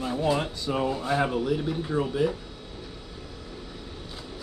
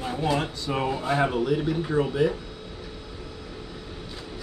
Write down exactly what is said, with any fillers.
I want. So I have a little bitty drill bit.